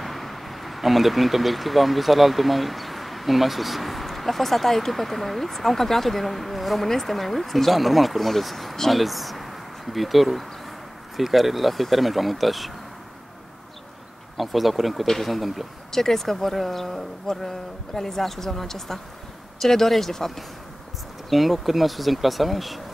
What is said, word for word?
Am îndeplinit obiectiv, am visat la altul mai, mult mai sus. La fosta ta echipă te mai uiți? Au un campionatul din românesc, te mai uiți? Da, normal că urmăresc. Și? Mai ales viitorul. Fiecare, la fiecare meci am uitat și am fost la curent cu tot ce se întâmplă. Ce crezi că vor, vor realiza sezonul acesta? Ce le dorești, de fapt? Un loc cât mai sus în clasament și